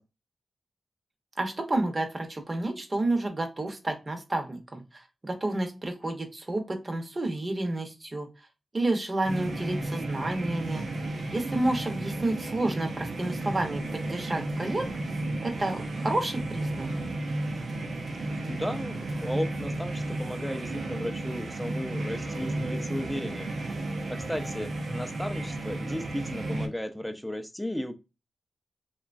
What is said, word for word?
А что помогает врачу понять, что он уже готов стать наставником? Готовность приходит с опытом, с уверенностью или с желанием делиться знаниями. Если можешь объяснить сложное простыми словами и поддержать коллег, это хороший признак. Да, а опыт наставничества помогает действительно врачу самому расти и становиться увереннее. А кстати, наставничество действительно помогает врачу расти и